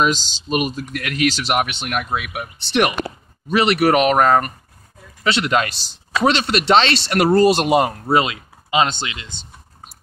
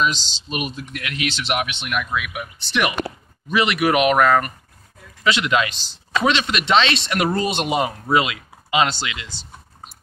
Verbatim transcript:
Little the adhesive's obviously not great, but still really good all around. Especially the dice. It's worth it for the dice and the rules alone. Really, honestly, it is.